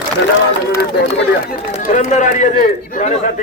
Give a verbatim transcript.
धन्यवाद। बहुत बढ़िया। सुरेंद्र आ रही है जी,